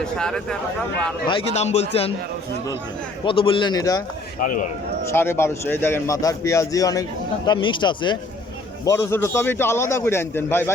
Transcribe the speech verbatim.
সাড়ে তেরোশো ভাই কি দাম বলছেন? কত বললেন এটা? সাড়ে বারো সাড়ে বারোশো এই দেখেন মাথার পেঁয়াজি অনেকটা মিক্সড আছে বড় ছোট, তবে একটু আলাদা করে আনতেন ভাই।